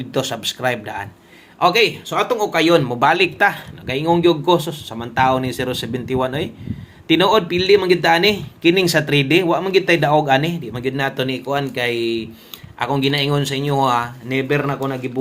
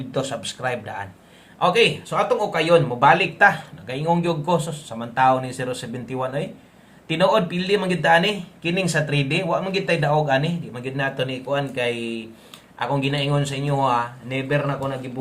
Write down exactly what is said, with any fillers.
dito subscribe daan. Okay, so atong ukayon mobalik ta. Nagaingong gyud ko so samantao ni zero seven one ay tinuod pili man gid ani kining sa three D wa man gid tay daog ani di man gid nato ni kuan kay akong ginaingon sa inyo ha never na ko nagibu